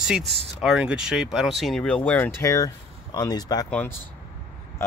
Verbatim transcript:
Seats are in good shape. I don't see any real wear and tear on these back ones.